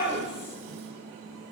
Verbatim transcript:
(no speech)